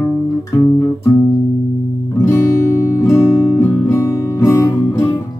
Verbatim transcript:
(no speech)